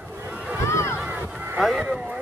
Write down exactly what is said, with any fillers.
How you doing?